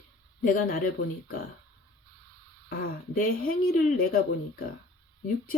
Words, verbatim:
내가 나를 보니까, 아, 내 행위를 내가 보니까 육체